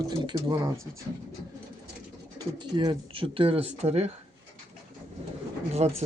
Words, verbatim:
тільки дванадцять. Тут є чотири старих, двадцять